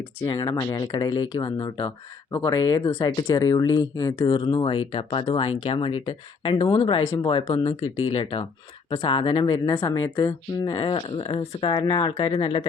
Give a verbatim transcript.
തിരിച്ച് ഞങ്ങളുടെ മലയാളിക്കടയിലേക്ക് വന്നു കേട്ടോ. അപ്പോൾ കുറേ ദിവസമായിട്ട് ചെറിയുള്ളി തീർന്നു പോയിട്ട്, അപ്പോൾ അത് വാങ്ങിക്കാൻ വേണ്ടിയിട്ട് രണ്ട് മൂന്ന് പ്രാവശ്യം പോയപ്പോൾ ഒന്നും കിട്ടിയില്ല കേട്ടോ. അപ്പോൾ സാധനം വരുന്ന സമയത്ത് കാരണം ആൾക്കാർ നല്ല